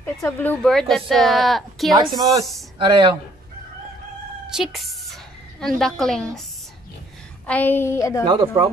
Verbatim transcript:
It's a bluebird that uh, kills Maximus, chicks and ducklings. I, I don't know. Now the problem